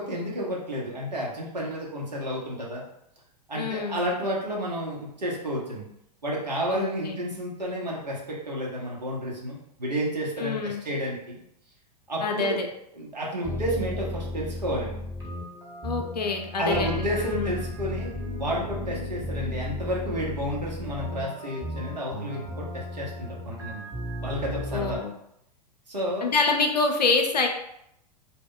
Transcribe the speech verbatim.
ఎందుకు ఇవ్వట్లేదు? అంటే అర్జెంట్ పని మీద కొన్నిసార్లు అవుతుంటదా? అంటే హ్మ్. అలాంటి వాటిలో మనం చేసుకోవచ్చండి. వాడికి కావాలని ఓకే. ఇంటెన్షన్‌తోనే మనకు రెస్పెక్ట్ ఇవ్వలేదా మన బౌండరీస్‌ను. వీడేం చేస్తాడని హ్మ్. టెస్ట్ చేయడానికి. అదే. అప్పుడు అదే. అతని ఉద్దేశ్యం ఏంటో ఫస్ట్ తెలుసుకోవాలండి. ఓకే. అతని అదేలెండి. ఉద్దేశ్యం హ్మ్. తెలుసుకొని వాడు కూడా టెస్ట్ చేస్తాడండి. ఎంతవరకు వీడి బౌండరీస్‌ని మనం క్రాస్ చేయొచ్చనేది అవతల వ్యక్తి కూడా టెస్ట్ చేస్తుంటారు కొంతమంది. వాళ్ళకదొక సరదా. ఓహ్! సో అంటే అలా మీకు ఫేస్ అయి